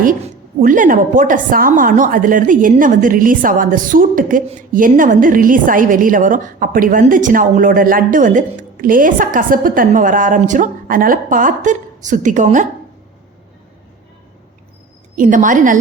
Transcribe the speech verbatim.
உள்ளே நம்ம போட்ட சாமானும் அதிலேருந்து எண்ணெய் வந்து ரிலீஸ் ஆகும். அந்த சூட்டுக்கு எண்ணெய் வந்து ரிலீஸ் ஆகி வெளியில் வரும். அப்படி வந்துச்சுன்னா உங்களோட லட்டு வந்து லேசாக கசப்பு தன்மை வர ஆரம்பிச்சிடும். அதனால் பார்த்து சுற்றிக்கோங்க. இந்த மாதிரி நல்ல